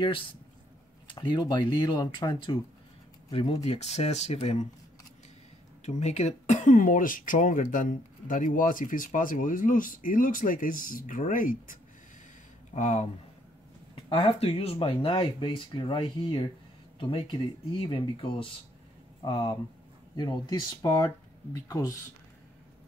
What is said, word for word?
Here's little by little I'm trying to remove the excessive and to make it more stronger than that it was, if it's possible. It looks it looks like it's great. um, I have to use my knife basically right here to make it even, because um, you know, this part, because